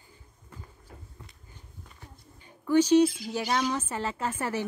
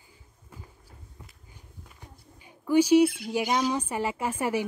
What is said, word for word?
Cushis, llegamos a la casa de